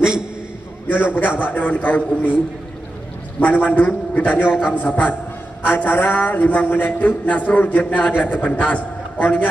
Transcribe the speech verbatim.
Nih, nyolong pedah Pak Dewan kaum Umi Manamandung Gedanyo Kam Sapat. Acara lima menit itu Nasrul Jibna dia terpentas. Olehnya